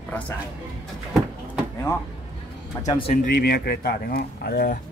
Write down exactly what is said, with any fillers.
perasaan. Tengok macam sendiri punya kereta, tengok ada